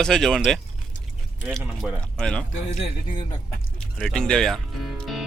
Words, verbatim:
कसं आहे जेवण रे? एक नंबर आहे ना. रेटिंग देऊया.